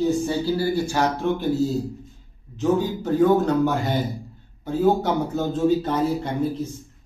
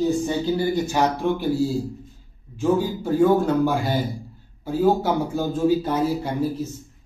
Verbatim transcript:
secondary के छात्रों के लिए जो भी प्रयोग नंबर है, प्रयोग का मतलब जो भी कार्य करने की